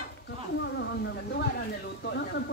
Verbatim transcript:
Ketua lang ang luto.